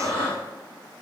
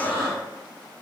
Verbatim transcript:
(no speech)